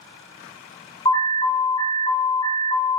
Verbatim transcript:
(no speech)